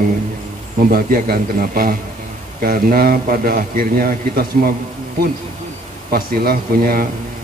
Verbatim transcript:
membahagiakan. Kenapa? Karena pada akhirnya kita semua pun pastilah punya